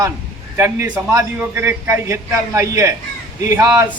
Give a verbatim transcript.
त्यांनी समाधी वगैरे काही घेतलेला नाहीये. इतिहास